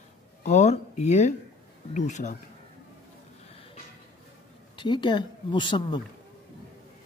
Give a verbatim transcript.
और ये दूसरा भी, ठीक है, मुसम्मम।